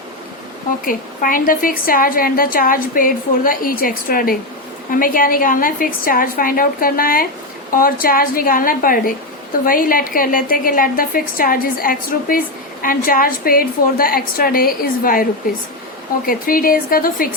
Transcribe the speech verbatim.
Okay, find the fix charge and the charge paid for the each extra day. हमें क्या निकालना है, fix charge find out करना है और चार्ज निकालना है पर डे। तो वही लेट कर लेते हैं कि let the fix charge is x rupees and charge paid for the extra day is why rupees. Okay, three days का तो फिक्स